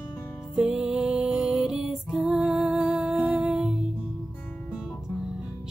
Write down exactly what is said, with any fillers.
Fate is kind.